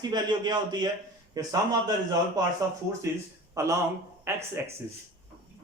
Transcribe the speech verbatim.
की वैल्यू क्या होती है कि सम of the resolve parts of forces along x axis